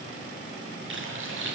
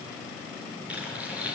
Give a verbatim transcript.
(no speech)